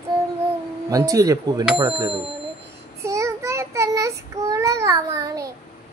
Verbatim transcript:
మంచిగా చెప్పు, వినపడట్లేదు.